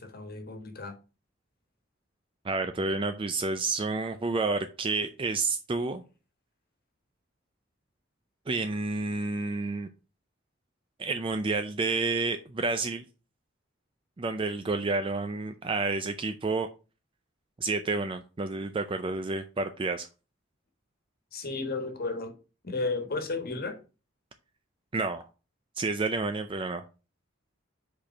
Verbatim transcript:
tratable complicado. A ver, te doy una pista. Es un jugador que estuvo en el Mundial de Brasil, donde el golearon a ese equipo siete uno. No sé si te acuerdas de ese partidazo. Sí, lo recuerdo. Eh, ¿puede ser Müller? No, sí es de Alemania, pero no.